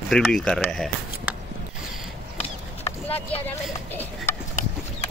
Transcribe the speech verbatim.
Dribbling कर रहा है।